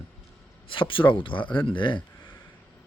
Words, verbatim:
삽수라고도 하는데